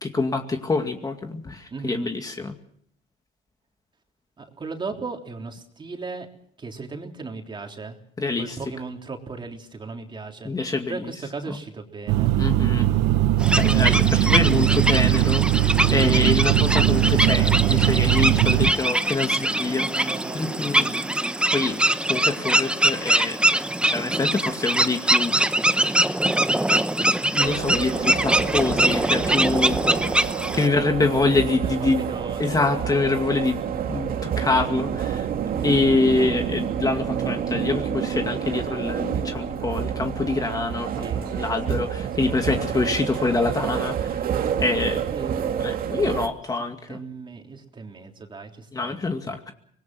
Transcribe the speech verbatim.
che combatte con i Pokémon, quindi è Mhm. bellissimo. Ah, quello dopo è uno stile che solitamente non mi piace, tipo il Realistico, Pokémon troppo realistico, non mi piace, invece è però in questo caso è bellissimo. uscito bene. Mhm. Eh, perché è molto tenero e in una cosa comunque semplice che inizia ho detto appena sveglio. Mhm. Poi comunque Forest è onestamente forse uno dei più non so dire più faticosi, cioè più che mi verrebbe voglia di, di, di- esatto, mi verrebbe voglia di toccarlo. E l'hanno fatto veramente meglio perché poi si vede anche dietro il, diciamo, un po' il campo di grano, l'albero, quindi praticamente tipo è uscito fuori dalla tana. E, io un otto Sette e anche. me- io sette e mezzo, dai, ci No, mi sta. piace un sacco.